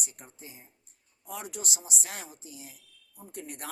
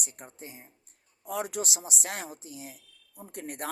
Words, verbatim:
से करते हैं और जो समस्याएं होती हैं उनके निदान